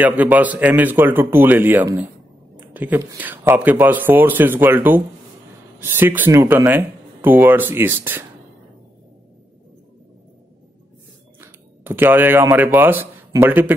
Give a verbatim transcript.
आपके पास m is equal to to ले लिया हमने, ठीक है। आपके पास force is equal to six Newton है टूवर्ड्स ईस्ट, तो क्या हो जाएगा हमारे पास मल्टीप्लिकेशन